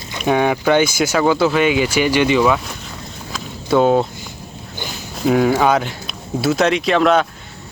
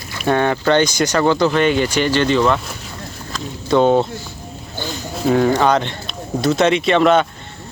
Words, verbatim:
প্রায় শেষাগত হয়ে গেছে যদিও বা। তো আর দু তারিখে আমরা